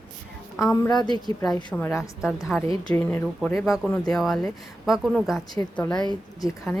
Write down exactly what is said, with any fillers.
আমরা দেখি প্রায় সময় রাস্তার ধারে, ড্রেনের উপরে বা কোনো দেওয়ালে বা কোনো গাছের তলায় যেখানে